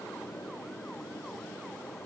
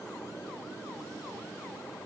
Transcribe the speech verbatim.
(no speech)